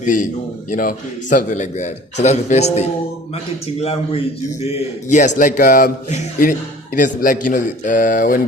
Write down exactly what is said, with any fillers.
thing, no. you know, okay. something like that. So that's the first thing. Marketing language in there. Yes, like um, it, it is like, you know, uh, when